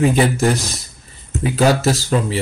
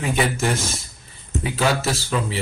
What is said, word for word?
we get this, we got this from here.